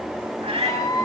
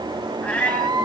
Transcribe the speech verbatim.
(no speech)